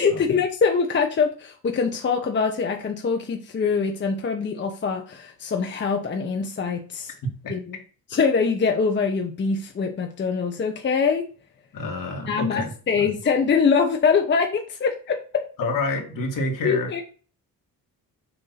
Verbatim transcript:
The next time we catch up, we can talk about it. I can talk you through it and probably offer some help and insights so that you get over your beef with McDonald's, okay? Uh, Namaste. Okay. Sending love and light. All right. Do take care.